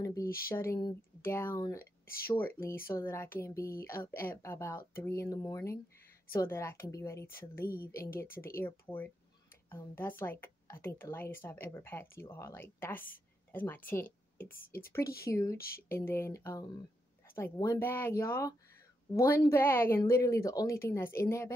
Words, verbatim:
I'm going to be shutting down shortly so that I can be up at about three in the morning so that I can be ready to leave and get to the airport. Um, that's like, I think the lightest I've ever packed you all. Like that's, that's my tent. It's, it's pretty huge. And then, um, that's like one bag, y'all, one bag. And literally the only thing that's in that bag